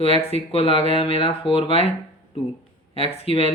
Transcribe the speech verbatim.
तो x equal आ गया मेरा फोर बाय टू, एक्स की वैल्यू